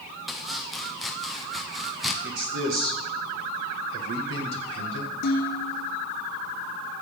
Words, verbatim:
It's this. Have we been dependent?